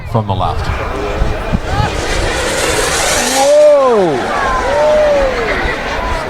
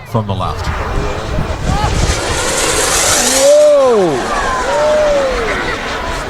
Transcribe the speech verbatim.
from the left. Whoa!